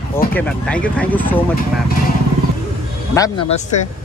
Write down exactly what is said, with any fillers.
Okay ma'am, thank you thank you so much ma'am. Ma'am नमस्ते।